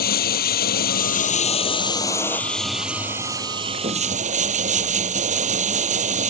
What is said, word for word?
(no speech)